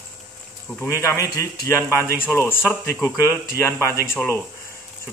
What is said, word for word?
Hubungi kami di Dian Pancing Solo. Search di Google Dian Pancing Solo.